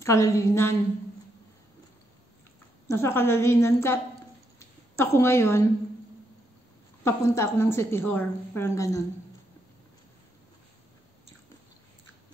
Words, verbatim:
kalalinan. Nasa kalalinan ka. Ako ngayon, papunta ako ng Siquijor. Parang ganun.